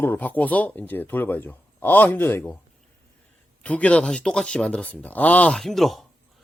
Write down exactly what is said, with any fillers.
로 바꿔서 이제 돌려봐야죠. 아 힘드네 이거. 두 개 다 다시 똑같이 만들었습니다. 아 힘들어.